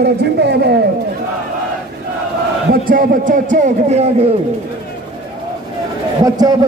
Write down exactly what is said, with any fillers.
जिंदाबाद बच्चा बच्चा चौक देंगे बच्चा